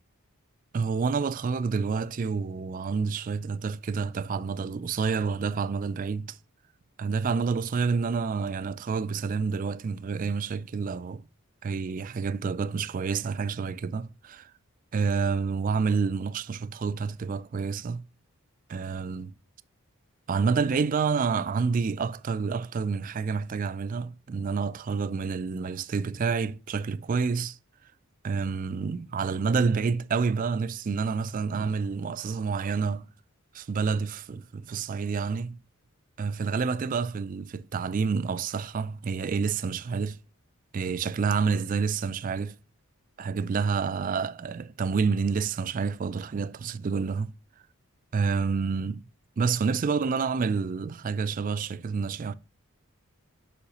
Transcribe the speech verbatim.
هو أنا بتخرج دلوقتي وعندي شوية أهداف كده، أهداف على المدى القصير وأهداف على المدى البعيد. أهدافي على المدى القصير إن أنا يعني أتخرج بسلام دلوقتي من غير أي مشاكل أو أي حاجات درجات مش كويسة أو حاجة شبه كده. أم، وأعمل مناقشة مشروع التخرج بتاعتي تبقى كويسة. أم، على المدى البعيد بقى أنا عندي أكتر أكتر من حاجة محتاج أعملها، إن أنا أتخرج من الماجستير بتاعي بشكل كويس. أم، على المدى البعيد قوي بقى نفسي إن أنا مثلا أعمل مؤسسة معينة في بلدي في, في في الصعيد يعني. أه، في الغالب هتبقى في ال- في التعليم أو الصحة، هي إيه لسه مش عارف. إيه شكلها عامل إزاي لسه مش عارف. هجيب لها أه، تمويل منين لسه مش عارف، برضه الحاجات التفاصيل دي كلها. أم، بس ونفسي برضه إن أنا أعمل حاجة شبه الشركات الناشئة.